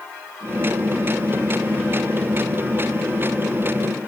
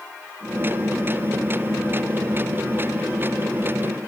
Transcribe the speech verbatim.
(no speech)